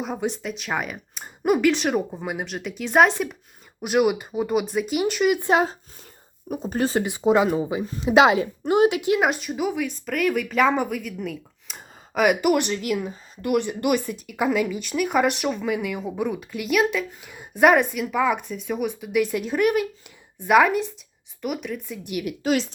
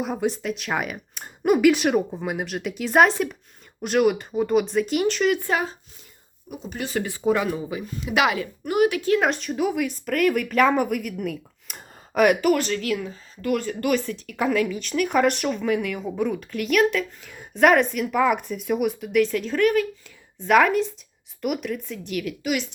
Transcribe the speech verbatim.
вистачає. Ну, більше року в мене вже такий засіб. Уже от-от закінчується. Ну, куплю собі скоро новий. Далі. Ну, і такий наш чудовий спреєвий плямовий відник. Е, Тож він досить економічний. Хорошо в мене його беруть клієнти. Зараз він по акції всього сто десять гривень замість сто тридцять дев'ять. Тобто